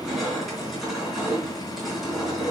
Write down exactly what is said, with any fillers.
(no speech)